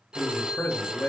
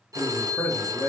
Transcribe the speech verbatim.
Prisoners